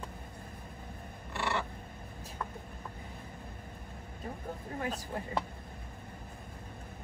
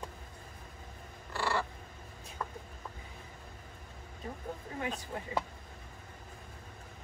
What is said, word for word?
Don't go through my sweater.